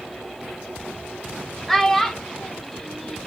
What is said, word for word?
I actually